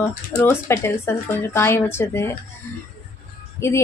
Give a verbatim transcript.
Rose petals அது கொஞ்சம் காய வச்சது. இது